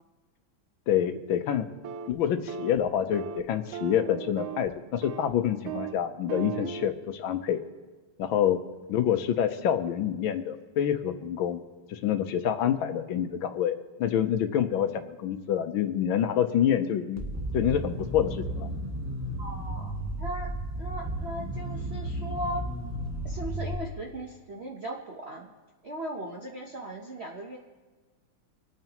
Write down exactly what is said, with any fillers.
得得看，如果是企业的话，就得看企业本身的态度。但是大部分情况下，你的 internship 都是 unpaid。然后如果是在校园里面的非合同工，就是那种学校安排的给你的岗位，那就那就更不要讲工资了，就你能拿到经验就已经就已经是很不错的事情了。哦，那那那就是说，是不是因为实习时间比较短？因为我们这边是好像是两个月。